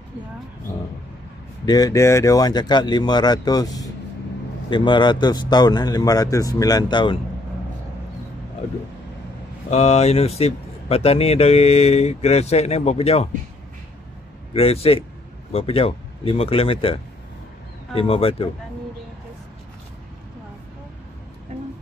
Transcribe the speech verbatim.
Ya. Uh, dia dia dia orang cakap lima ratus tahun eh, lima ratus sembilan tahun. Aduh. Uh, Universiti Patani dari Gresik ni berapa jauh? Gresik berapa jauh? lima kilometer. lima uh, Batu. Patani